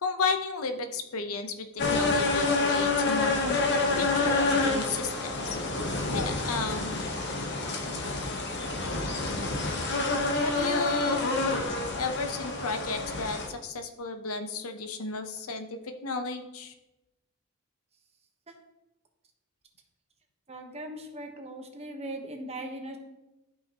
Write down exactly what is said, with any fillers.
Combining lived experience with technology creates a more complete picture of game systems. And um, have you ever seen projects that successfully blends traditional scientific knowledge? Programs work closely with indigenous